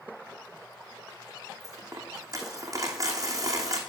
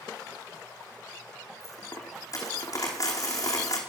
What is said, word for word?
(no speech)